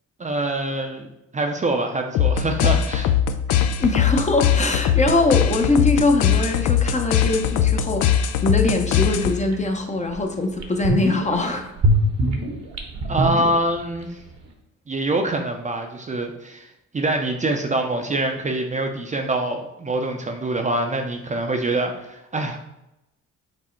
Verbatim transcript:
呃，还不错吧，还不错。然后，然后我我是听说很多人说看了这个剧之后，你的脸皮会逐渐变厚，然后从此不再内耗。嗯，也有可能吧，就是一旦你见识到某些人可以没有底线到某种程度的话，那你可能会觉得，哎，